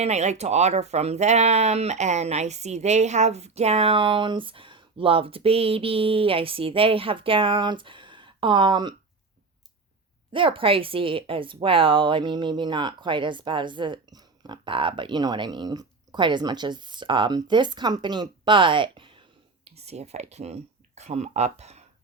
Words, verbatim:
And I like to order from them, and I see they have gowns. Loved Baby, I see they have gowns. Um, they're pricey as well. I mean, maybe not quite as bad as the, not bad, but you know what I mean. Quite as much as um, this company, but let's see if I can come up